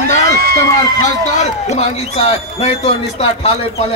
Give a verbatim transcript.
खासदार मागीचा नाही तो निस्ता ठाले